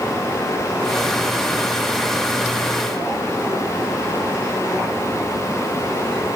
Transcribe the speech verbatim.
(no speech)